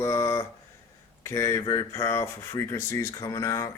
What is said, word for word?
Uh, okay, very powerful frequencies coming out